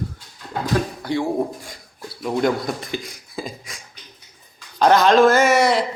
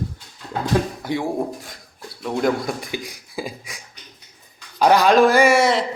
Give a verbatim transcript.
अयो कसलं उड्या मारते अरे हळू आहे.